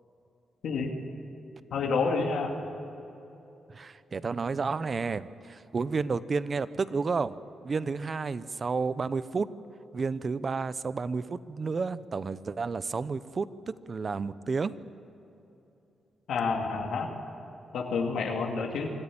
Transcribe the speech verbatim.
Cái gì? Tao thì đố đấy nha. Để tao nói rõ nè. Uống viên đầu tiên ngay lập tức đúng không? Viên thứ hai sau ba mươi phút. Viên thứ ba sau ba mươi phút nữa. Tổng thời gian là sáu mươi phút, tức là một tiếng. À, à hả? Tao tưởng mẹo hơn nữa chứ.